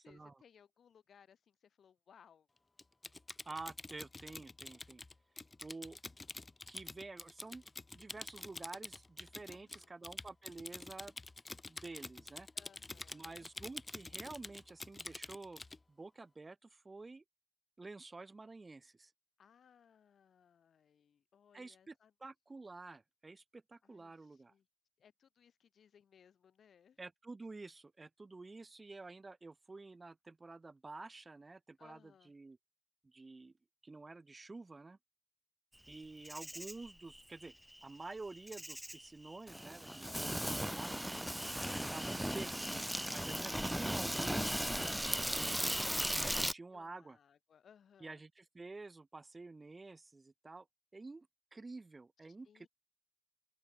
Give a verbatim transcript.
Você você Não. tem algum lugar, assim, que você falou: "Uau"? Ah, eu tenho, tenho, tenho. O que vem agora são diversos lugares diferentes, cada um com a beleza deles, né. Aham. Mas um que realmente, assim, me deixou boca aberto foi Lençóis Maranhenses. Ai, É olha, a espetacular, é Ai, espetacular o lugar. gente, é tudo isso que dizem mesmo, né. É tudo isso, é tudo isso e eu ainda eu fui na temporada baixa, né, temporada Aham. de de que não era de chuva, né, e alguns dos quer dizer, a maioria dos piscinões, né, estavam secos, mas tinham Tinham água. água. E a Aham. gente fez o passeio nesses e tal, é incrível, é incri Gen